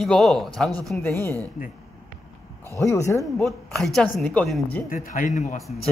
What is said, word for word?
이거 장수풍뎅이 네. 거의 요새는 뭐 다 있지 않습니까? 어디든지? 네, 다 있는 것 같습니다.